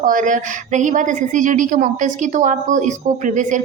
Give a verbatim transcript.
और रही बात S S C G D के मॉक टेस्ट की, तो आप इसको प्रीवियस ईयर